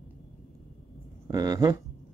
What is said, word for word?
Uh-huh.